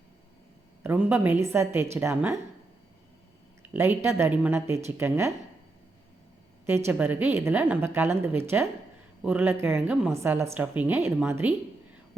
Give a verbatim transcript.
ரொம்ப மெலிசாக தேய்ச்சிடாமல் லைட்டாக தடிமனாக தேய்ச்சிக்கங்க. தேய்ச்ச பிறகு இதில் நம்ம கலந்து வச்ச உருளைக்கிழங்கு மசாலா ஸ்டஃபிங்கை இது மாதிரி